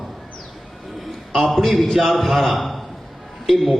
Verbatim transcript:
આપણી વિચારધારા એ